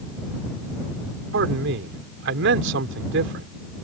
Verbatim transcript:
Pardon me, I meant something different.